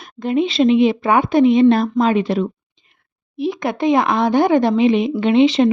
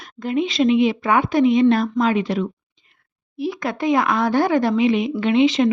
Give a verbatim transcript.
ಗಣೇಶನಿಗೆ ಪ್ರಾರ್ಥನೆಯನ್ನ ಮಾಡಿದರು. ಈ ಕಥೆಯ ಆಧಾರದ ಮೇಲೆ ಗಣೇಶನು